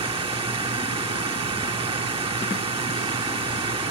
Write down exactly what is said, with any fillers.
(no speech)